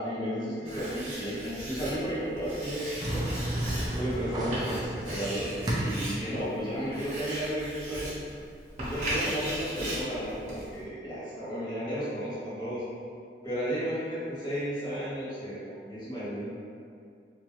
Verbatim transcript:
alimentos diversos sempre, justamente por todas as coisas novas, porque ya se acabó, ya, ya los conozco a todos. Pero allá imagínate en seis años, eh, con Miss Marina.